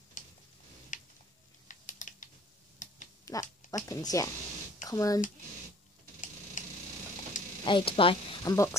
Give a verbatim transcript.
That weapons, yeah. Common. A to buy. Unbox.